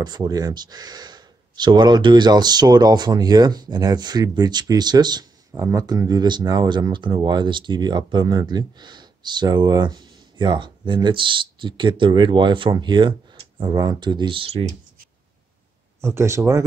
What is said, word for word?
forty amps. So what I'll do is I'll saw it off on here and have three bridge pieces. I'm not going to do this now as I'm not going to wire this T V up permanently. So uh, yeah, then let's get the red wire from here around to these three. Okay, so what I'm